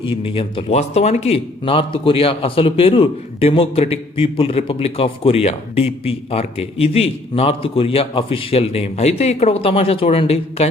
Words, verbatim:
ఈ నియంతలు. వాస్తవానికి north Korea అసలు పేరు democratic people republic of Korea, డిపిఆర్కే. ఇది నార్త్ కొరియా అఫీషియల్ నేమ్. అయితే ఇక్కడ ఒక తమాషా చూడండి.